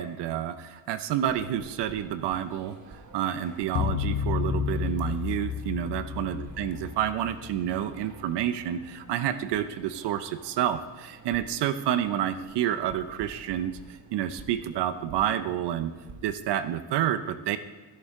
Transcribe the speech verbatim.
And uh, as somebody who studied the Bible uh, and theology for a little bit in my youth, you know, that's one of the things. If I wanted to know information, I had to go to the source itself. And it's so funny when I hear other Christians, you know, speak about the Bible and this, that, and the third, but they